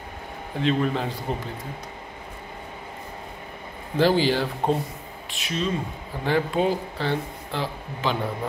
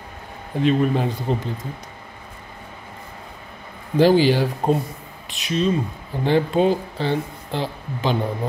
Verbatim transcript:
and you will manage to complete it. Now we have consume an apple and a banana.